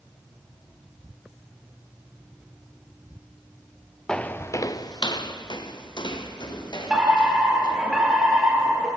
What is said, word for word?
(no speech)